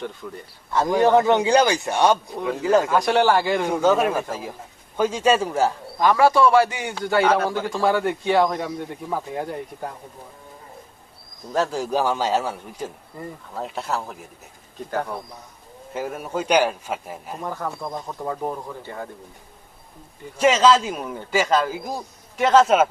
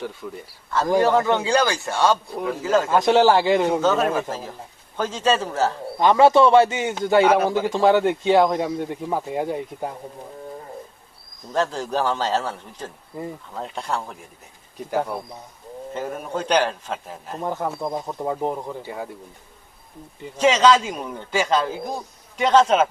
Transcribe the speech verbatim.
ফুড়ে আমি এখন রঙ্গিলা ভাইসা রঙ্গিলা আসলে লাগে দরকারি মাথাইও কই দিতে তোমরা আমরা তো বাইদি যাইরা মন্দিরে তোমারে দেখিয়া হইরাম যে দেখি মাথায়া যায় কি তা খবর তোমরা তো গ্রাম আমার মায়ের মানুষ বুঝছেন আমার একটা কাম করিয়ে দিবে কি তা খাবা সেগুলো কইতা ফাটে না তোমার কাম তো আবার করতে বার ডর করে টাকা দিব টাকা দিমু টাকা ইগু টাকা ছাড়া